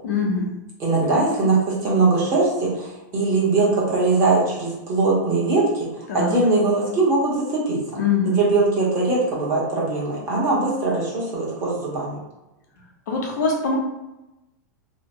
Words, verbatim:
Мгм. Иногда, если на хвосте много шерсти или белка пролезает через плотные ветки, Так. отдельные волоски могут зацепиться. Для Мгм. белки это редко бывает проблемой. Она быстро расчесывает хвост зубами. А вот хвост